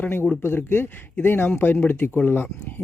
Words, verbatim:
கொடுப்பதற்கு இதை நாம் பயன்படுத்தி கொள்ளலாம்.